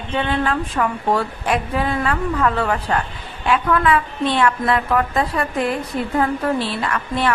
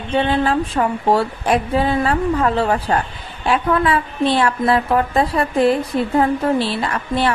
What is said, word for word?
একজনের নাম সম্পদ, একজনের নাম ভালোবাসা। এখন আপনি আপনার কর্তার সাথে সিদ্ধান্ত নিন আপনি